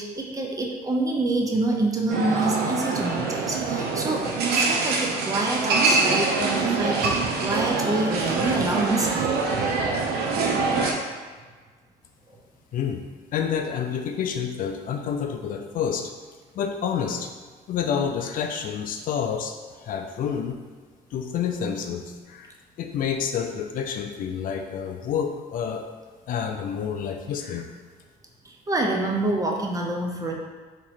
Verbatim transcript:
it can, it only made, you know, internal noise easy to notice. So instead of the quiet outside, provide a quiet room that allow inside. Mm. And that amplification felt uncomfortable at first, but honest, without distractions, thoughts had room to finish themselves. It made self reflection feel like a work uh, and more like listening. Oh, I remember walking alone for